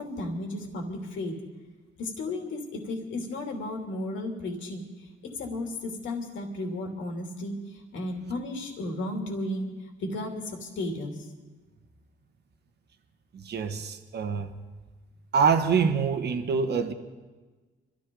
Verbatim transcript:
often damages public faith. Restoring this ethics is not about moral preaching, it's about systems that reward honesty and punish wrongdoing regardless of status. Yes. Uh, as we move into uh,